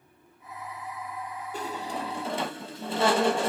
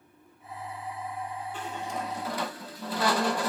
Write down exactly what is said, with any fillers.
(no speech)